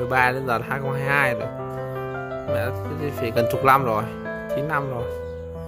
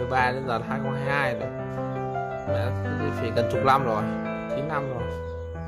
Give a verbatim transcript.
mười ba đến giờ là hai không hai hai rồi, mẹ thì gần chục năm rồi, chín năm rồi.